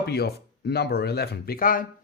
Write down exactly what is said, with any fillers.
copy of number eleven big I.